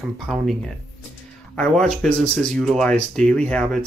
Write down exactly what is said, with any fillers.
compounding it. I watch businesses utilize daily habits